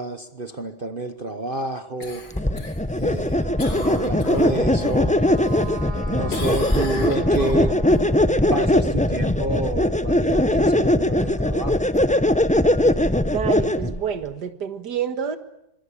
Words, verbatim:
desconectarme del trabajo, eso, no sé, tú en qué pasas tu tiempo para desconectarte del trabajo. Vale, pues bueno, dependiendo